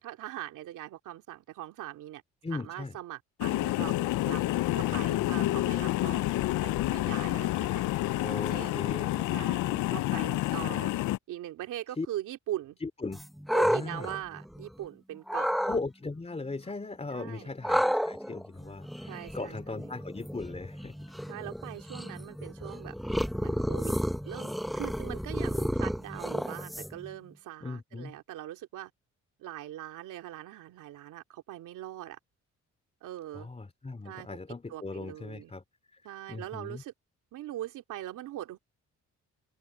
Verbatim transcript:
ท ทหารเนี่ยจะย้ายเพราะคำสั่ง แต่ของสามีเนี่ยอืม ใชสามารถ่ สมัครไป แล้วก็รับเข้าไป ถ้าเขาไม่ทำก็ไม่ย้าย โอ้ จริง ใช่ ต้องไปต่อ อีก หนึ่ง ประเทศก็ชิ คือญี่ปุ่น ญี่ปุ่น โอกินาวา ญี่ปุ่นเป็นเกาะ โอ้ โอกินาวาเลย ใช่ ๆ เอใชอ ๆ มีค่่ ายทหาร ใช่ ที่โอกินาวา ใชเกาะ่ ทางตอนใต้ของญี่ปุ่นเลย ๆ ใช่ แล้วไปช่วงนั้นมันเป็นช่วงแบบเหมือนเริ่ม คือมันก็ยังชัตดาวน์อยู่บ้าง แต่ก็เริ่มซาอือฮขึ้นึ แล้ว แต่เรารู้สึกว่าหลายร้านเลยค่ะ ร้านอาหารหลายร้านอะเขาไปไม่รอดอะ เออ อ๋อ ใช่ ใชมั่ นก็อาจจะปต้ิองปิดตัวไปเลตัวลงใช่ไหมย ครับ? ใช่ อือฮแล้วเราึ รู้สึก ไม่รู้สิ ไปแล้วมันหด